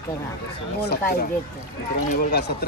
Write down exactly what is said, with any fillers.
बोल काय देत